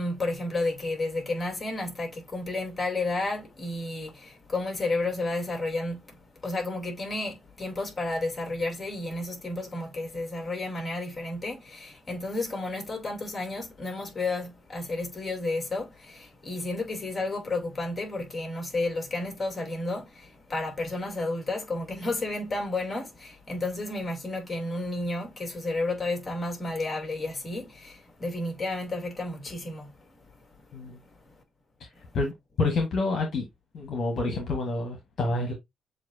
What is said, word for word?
por ejemplo, de que desde que nacen hasta que cumplen tal edad y cómo el cerebro se va desarrollando, o sea, como que tiene tiempos para desarrollarse y en esos tiempos como que se desarrolla de manera diferente. Entonces, como no he estado tantos años, no hemos podido hacer estudios de eso y siento que sí es algo preocupante porque, no sé, los que han estado saliendo para personas adultas como que no se ven tan buenos. Entonces me imagino que en un niño que su cerebro todavía está más maleable y así, definitivamente afecta muchísimo. Pero, por ejemplo, a ti, como por ejemplo cuando estabas en